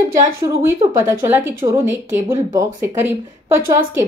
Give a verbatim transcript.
जब जांच शुरू हुई तो पता चला कि चोरों ने केबल बॉक्स से करीब पचास केबल